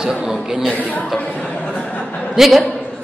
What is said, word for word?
Oke nya TikTok. Iya kan?